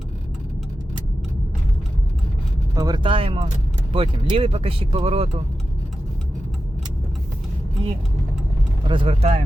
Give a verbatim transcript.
Повертаємо, потім лівий показчик повороту і розвертаємо.